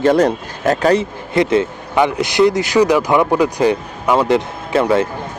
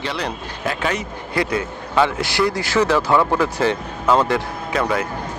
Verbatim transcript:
গেলেন একাই হেঁটে, আর সেই দৃশ্যই ধরা পড়েছে আমাদের ক্যামেরায়।